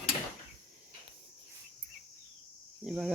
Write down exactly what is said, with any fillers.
बघा